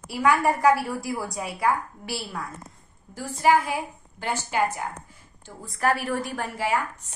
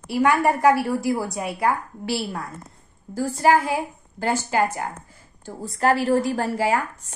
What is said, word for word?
ईमानदार का विरोधी हो जाएगा बेईमान। दूसरा है भ्रष्टाचार, तो उसका विरोधी बन गया